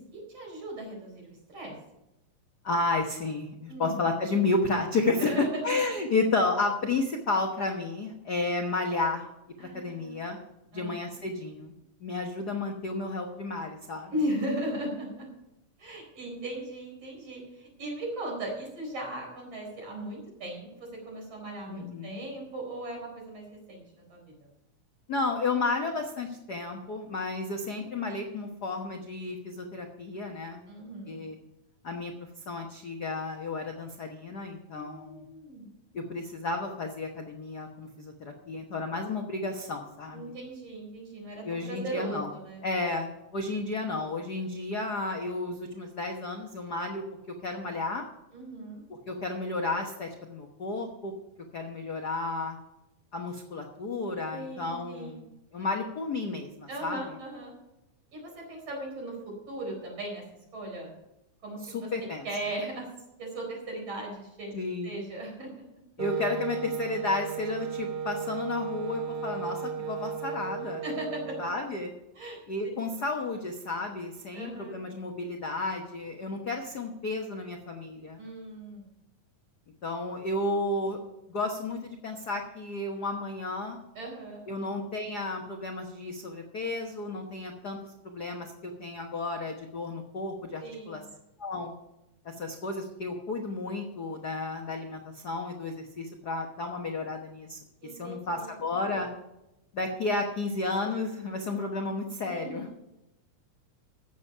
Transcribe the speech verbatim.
E te ajuda a reduzir o estresse? Ai, sim, eu posso falar Hum. até de mil práticas. Então, a principal pra mim é malhar, ir pra academia de manhã Aham. cedinho. Me ajuda a manter o meu réu primário, sabe. Entendi, entendi. E me conta, isso já acontece há muito tempo? Você começou a malhar há muito Uhum. tempo ou é uma coisa mais recente na tua vida? Não, eu malho há bastante tempo, mas eu sempre malhei como forma de fisioterapia, né, Uhum. porque a minha profissão antiga eu era dançarina, então Hum. eu precisava fazer academia como fisioterapia, então era mais uma obrigação, sabe. Entendi, entendi. Não era E tão hoje em dia prazeroso, não. né. É, hoje em dia não. Hoje em dia eu os últimos dez anos eu malho porque eu quero malhar, Uhum. porque eu quero melhorar a estética do meu corpo, porque eu quero melhorar a musculatura, Sim, sim. então eu malho por mim mesma, Aham, sabe. aham. E você pensa muito no futuro também nessa escolha? Como que Super você penso. quer as que a sua terceira idade che Sim. seja? Eu quero que a minha terceira idade seja do tipo, passando na rua eu vou falar: "Nossa, que vovó sarada", sabe. E com Sim. saúde, sabe, sem Aham. problema de mobilidade. Eu não quero ser um peso na minha família. Hum. Então eu gosto muito de pensar que um amanhã Aham. eu não tenha problemas de sobrepeso, não tenha tantos problemas que eu tenho agora de dor no corpo, de Sim. articulação, essas coisas, porque eu cuido muito da da alimentação e do exercício pra dar uma melhorada nisso, porque se eu não faço Entendi. agora, daqui a quinze anos vai ser um problema muito sério.